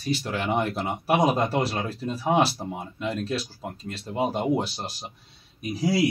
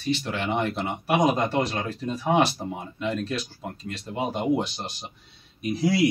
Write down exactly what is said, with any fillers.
historian aikana tavalla tai toisella ryhtyneet haastamaan näiden keskuspankkimiesten valtaa U S A:ssa, niin he